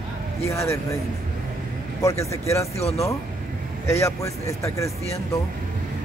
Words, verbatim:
hija de reina. Porque se quiera sí o no, ella pues está creciendo